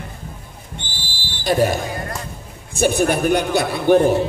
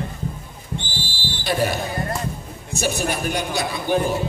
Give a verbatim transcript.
Ada. Siap sudah dilakukan Anggoro.